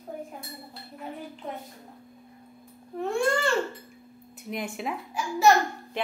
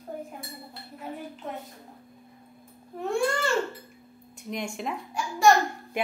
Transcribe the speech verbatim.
সরিষা ভালো করে আমি করেছিলাম হুম চিনি আছে না একদম